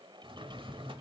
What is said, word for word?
(no speech)